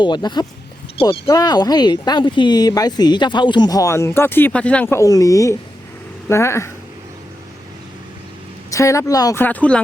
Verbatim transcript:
โปรดนะครับโปรดเกล้าให้ตั้งพิธีบายสีเจ้าฟ้าอุทุมพรก็ที่พระที่นั่งพระองค์นี้นะฮะใช้รับรองคณะทูต